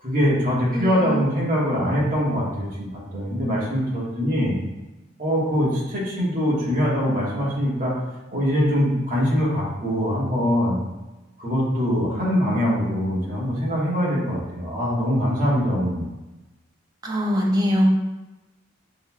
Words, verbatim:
그게 저한테 필요하다고는 음. 생각을 안 했던 것 같아요 지금 봤더니. 근데 말씀을 들었더니 어 그 스트레칭도 중요하다고 말씀하시니까 어 이제는 좀 관심을 갖고 한번 그것도 하는 방향으로 제가 한번 생각해 봐야 될 것 같아요. 아 너무 감사합니다 오늘. 아 아니에요.